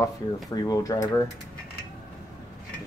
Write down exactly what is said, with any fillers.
off your free wheel driver.